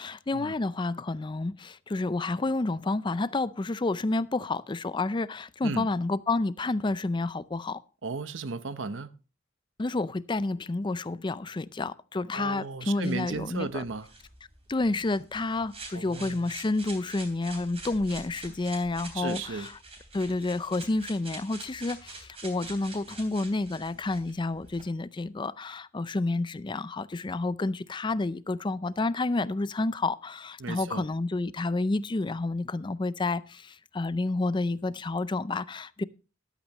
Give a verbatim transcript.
另外的话，可能就是我还会用一种方法，它倒不是说我睡眠不好的时候，而是这种方嗯。法能够帮你判断睡眠好不好。哦，是什么方法呢？就是我会戴那个苹果手表睡觉，就是它哦，苹果睡现在眠监测，有那个对吗？对，是的，它不是有会什么深度睡眠，然后什么动眼时间，然后是是。对对对，核心睡眠。然后其实我就能够通过那个来看一下我最近的这个，呃，睡眠质量哈，就是然后根据它的一个状况当然它永远都是参考，然后可没错。能就以它为依据，然后你可能会再，呃，灵活地一个调整吧。比